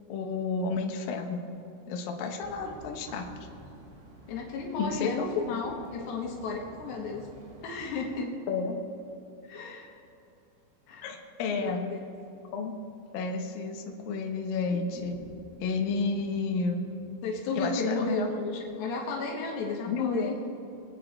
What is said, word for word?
O Homem de Ferro. Eu sou apaixonada por Tony Stark. Pena que ele Não morre, sei né, no como. final. Eu falando spoiler, oh meu Deus. Meu É, Deus. acontece isso com ele, gente. Ele. Vocês tu Eu viu que acho que ele morreu? Eu já falei, né, amiga? Já falei.